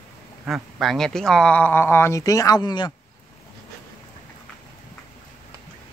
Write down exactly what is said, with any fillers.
À, bạn nghe tiếng o, o, o như tiếng ong nha.